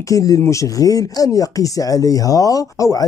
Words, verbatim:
يمكن للمشغل أن يقيس عليها أو